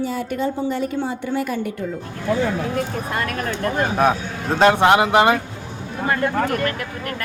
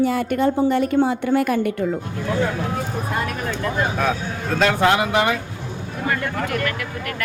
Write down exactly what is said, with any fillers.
ഞാറ്റുകാൽ പൊങ്കാലയ്ക്ക് മാത്രമേ കണ്ടിട്ടുള്ളൂ. സാധനങ്ങളുണ്ട്. സാധനം എന്താണ്?